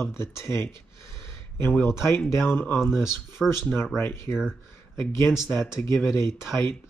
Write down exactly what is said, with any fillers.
of the tank. And we'll tighten down on this first nut right here against that to give it a tight